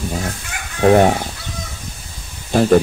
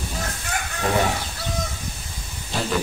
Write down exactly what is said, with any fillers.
นะเพราะว่าตั้งแต่